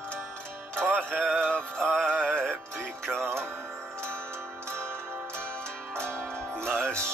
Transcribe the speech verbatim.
What have I become? My